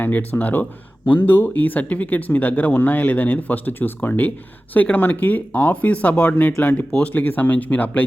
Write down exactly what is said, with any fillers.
Candidates ఉన్నారో ముందు ఈ సర్టిఫికేట్స్ మీ దగ్గర ఉన్నాయా లేదా అనేది ఫస్ట్ చూసుకోండి. సో ఇక్కడ మనకి ఆఫీస్ సబార్డినేట్ లాంటి పోస్టులకి సంబంధించి మీరు అప్లై